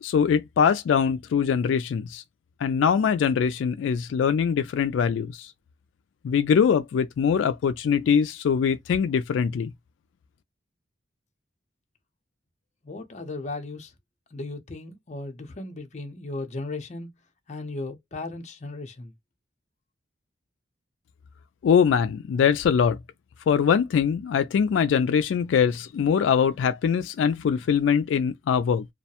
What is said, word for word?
So it passed down through generations. And now my generation is learning different values. We grew up with more opportunities, so we think differently. What other values do you think are different between your generation and your parents' generation? Oh man, that's a lot. For one thing, I think my generation cares more about happiness and fulfillment in our work.